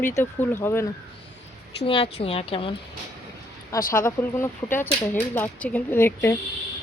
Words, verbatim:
তো ফুল হবে না, চুঁয়া চুঁয়া কেমন। আর সাদা ফুলগুলো ফুটে আছে তো হেভি লাগছে কিন্তু দেখতে।